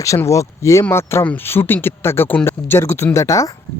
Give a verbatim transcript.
Action work ఏ మాత్రం shooting కి తగ్గకుండా జరుగుతుందట.